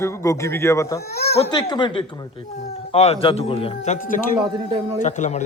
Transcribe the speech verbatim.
ਗੋਗੀ ਵੀ ਗਿਆ ਪਤਾ। ਉੱਤੇ ਇੱਕ ਮਿੰਟ ਇੱਕ ਮਿੰਟ ਇੱਕ ਮਿੰਟ ਆ ਜਾਦੂ ਕੋਲ ਜਾ ਚੱਕ ਚੱਕੀ ਲਾ ਦੇ ਟਾਈਮ ਨਾਲ ਚੱਕ ਲੈ।